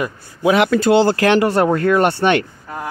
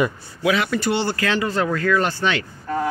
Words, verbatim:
What happened to all the candles that were here last night? Uh